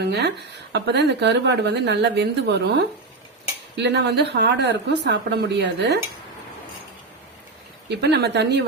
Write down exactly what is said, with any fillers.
அப்பதான் இந்த கருவாடு வந்து நல்லா வெந்து வரும், இல்லைன்னா வந்து ஹார்டா இருக்கும், சாப்பிட முடியாது. இப்ப நம்ம தண்ணி